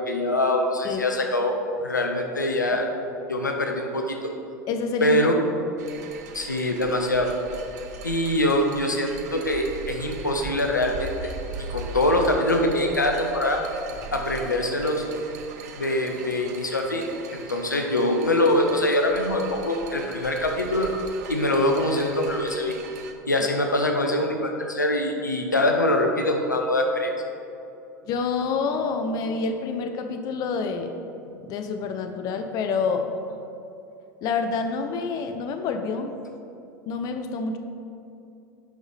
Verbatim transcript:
Que yo no sé si ya se acabó, realmente ya yo me perdí un poquito, Ese sería un pero error. sí, demasiado. Y yo, yo siento que es imposible realmente, y con todos los capítulos que tiene cada temporada, aprendérselos de, de inicio a fin. Entonces yo me lo veo, o sea, yo ahora mismo me pongo el primer capítulo y me lo veo como si nunca me lo hubiese visto. Y así me pasa con el segundo y con el tercero, y, y cada vez que me lo repito es una nueva experiencia. Yo me vi el primer capítulo de, de Supernatural, pero la verdad no me, no me envolvió, no me gustó mucho.